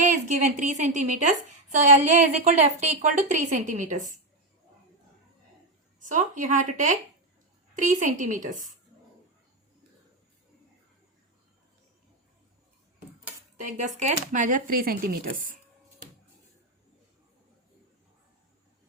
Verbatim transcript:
is given three centimeters. So L A is equal to F T equal to three centimeters. So you have to take three centimeters. Take the scale, measure three centimeters.